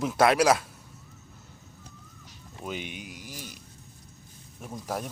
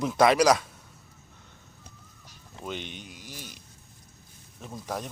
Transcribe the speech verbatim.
มึงตายไหมล่ะโอ้ยแล้วมึงตาย